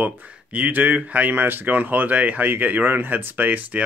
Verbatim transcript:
what you do, how you manage to go on holiday, how you get your own headspace. Do you